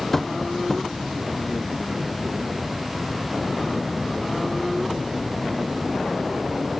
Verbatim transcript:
(no speech)